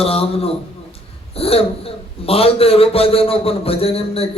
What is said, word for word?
રામનો માલદેવ રૂપાજાનો પણ ભજન એમને